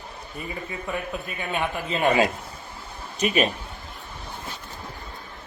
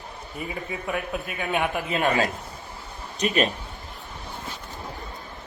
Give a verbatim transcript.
इकडे पेपर आहेत पण ते काय मी हातात घेणार नाही. ठीक आहे.